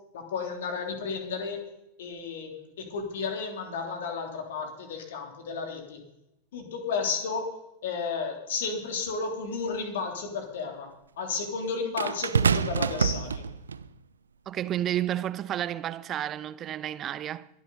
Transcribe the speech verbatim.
la puoi andare a riprendere e, e colpire e mandarla dall'altra parte del campo, della rete. Tutto questo eh, sempre solo con un rimbalzo per terra. Al secondo rimbalzo punto per l'avversario. Ok, quindi devi per forza farla rimbalzare, non tenerla in aria.